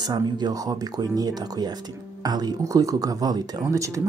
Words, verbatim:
Sami ugao hobi koji nije tako jeftin. Ali ukoliko ga volite, onda ćete